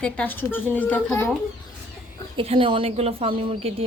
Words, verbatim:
একটা আশ্চর্য জিনিস দেখাবো। এখানে অনেকগুলো ফার্মি মুরগি দিয়ে